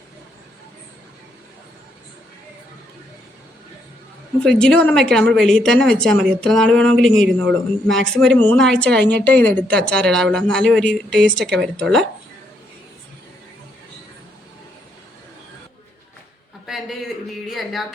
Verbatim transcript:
ഫ്രിഡ്ജിൽ ഒന്നും വെക്കണം, നമ്മൾ വെളിയിൽ തന്നെ വെച്ചാൽ മതി. എത്ര നാൾ വേണമെങ്കിലും ഇങ്ങനെ ഇരുന്നോളും. മാക്സിമം ഒരു മൂന്നാഴ്ച കഴിഞ്ഞിട്ട് ഇതെടുത്ത് അച്ചാറിടാവുള്ളൂ, എന്നാലും ഒരു ടേസ്റ്റൊക്കെ വരത്തുള്ളൂ. അപ്പോൾ എൻ്റെ വീഡിയോ എല്ലാ